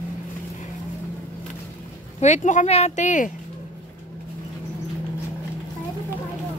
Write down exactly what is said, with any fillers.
Wait mo kami, ate.